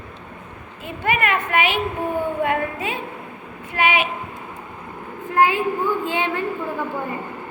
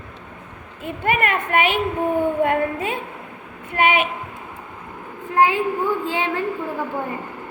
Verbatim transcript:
இப்போ நான் ஃப்ளைங் பூவை வந்து ஃப்ளை ஃப்ளைங் பூ கேமுன்னு கொடுக்க போகிறேன்.